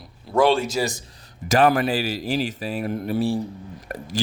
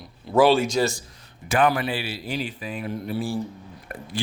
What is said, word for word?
Rolly just dominated anything. I mean,